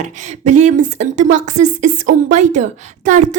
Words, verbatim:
blames into Marx's is on Biden.